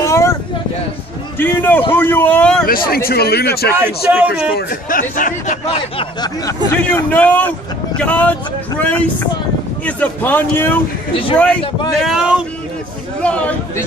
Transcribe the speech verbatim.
are? Yes. Do you know who you are? Listening to a lunatic in Speaker's Corner. Do you know God's grace is upon you right now?